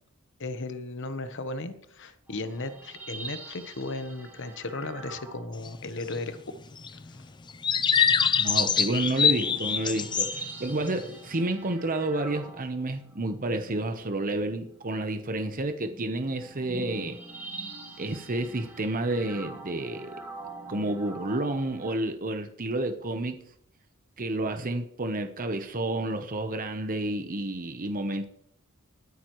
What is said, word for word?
es el nombre en japonés, y en, Net, en Netflix o en Crunchyroll aparece como El héroe del escudo. No, ok, bueno, no lo he visto, no lo he visto. Lo que pasa es que sí me he encontrado varios animes muy parecidos a Solo Leveling, con la diferencia de que tienen ese, ese sistema de, de como burlón o el, o el estilo de cómics que lo hacen poner cabezón, los ojos grandes y, y, y momentos